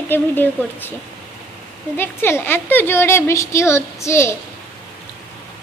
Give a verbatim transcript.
থেকে ভিডিও করছি। দেখছেন এত জোরে বৃষ্টি হচ্ছে।